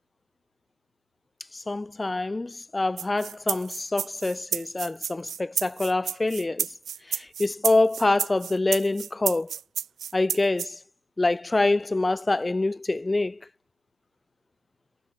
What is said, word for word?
Sometimes I've had some successes and some spectacular failures. It's all part of the learning curve, I guess, like trying to master a new technique.